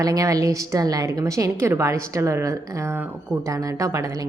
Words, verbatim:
പടവലങ്ങ വലിയ ഇഷ്ടമല്ലായിരിക്കും, പക്ഷേ എനിക്ക് ഒരുപാട് ഇഷ്ടമുള്ള ഒരു കൂട്ടാണ് കേട്ടോ പടവലങ്ങ.